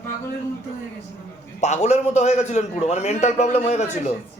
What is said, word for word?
পাগলের মতো হয়ে গেছিলাম। পাগলের মতো হয়ে গেছিলেন পুরো, মানে মেন্টাল প্রবলেম হয়ে গেছিল।